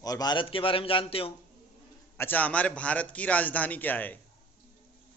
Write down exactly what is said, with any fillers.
और भारत के बारे में जानते हो? अच्छा, हमारे भारत की राजधानी क्या है?